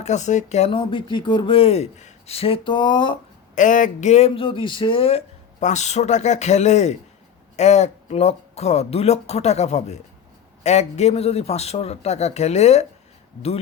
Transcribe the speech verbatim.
কাছে কেন বিক্রি করবে? সে তো এক গেম যদি সে পাঁচশো টাকা খেলে এক লক্ষ দুই লক্ষ টাকা পাবে। এক গেমে যদি পাঁচশো টাকা খেলে দুই